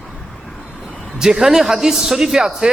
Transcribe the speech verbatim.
যেখানে হাদিস শরীফে আছে